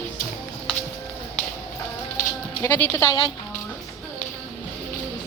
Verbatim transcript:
Halika dito tayo ay.